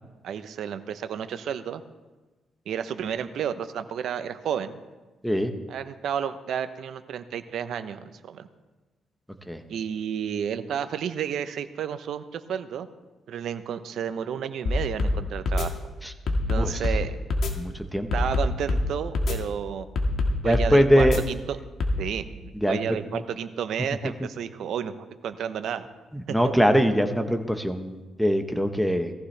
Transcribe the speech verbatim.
a irse de la empresa con ocho sueldos y era su primer empleo, entonces tampoco era, era joven. Sí. Haber entrado, de haber tenido unos treinta y tres años en ese momento. Okay. Y él estaba feliz de que se fue con sus ocho sueldos, pero le se demoró un año y medio en encontrar trabajo. Entonces, Uy, mucho tiempo. Estaba contento, pero ya después de cuarto, quinto, sí, ya, ya del cuarto quinto mes empezó y dijo, hoy no estoy encontrando nada. No, claro, y ya es una preocupación que creo que